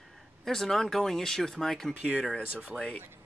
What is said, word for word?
There's an ongoing issue with my computer as of late.